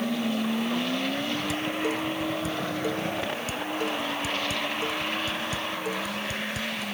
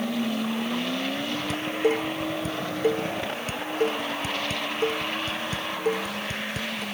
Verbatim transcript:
(no speech)